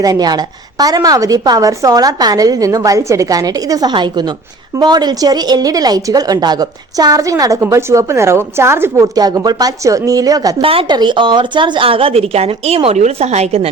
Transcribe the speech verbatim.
തന്നെയാണ്. പരമാവധി power solar പാനലിൽ നിന്നും വലിച്ചെടുക്കാനായിട്ട് ഇത് സഹായിക്കുന്നു. ബോർഡിൽ ചെറിയ എൽ ഇ ഡി ലൈറ്റുകൾ ഉണ്ടാകും. ചാർജിംഗ് നടക്കുമ്പോൾ ചുവപ്പ് നിറവും ചാർജ് പൂർത്തിയാകുമ്പോൾ പച്ചയോ നീലയോ കത്തും. ബാറ്ററി ഓവർചാർജ് ആകാതിരിക്കാനും ഈ മൊഡ്യൂൾ സഹായിക്കുന്നുണ്ട്.